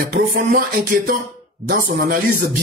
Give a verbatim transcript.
est profondément inquiétant dans son analyse